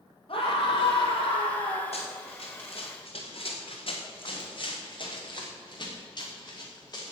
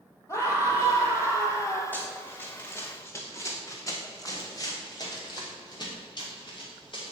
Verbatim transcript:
(no speech)